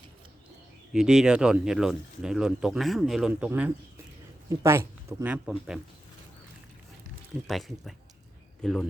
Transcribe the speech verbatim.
อยู่ดีเดี๋ยวหล่นเดี๋ยวหล่นเดี๋ยวหล่นตกน้ำเดี๋ยวหล่นตกน้ำขึ้นไปตกน้ำปอมแปมขึ้นไปขึ้นไปเดี๋ยวหล่น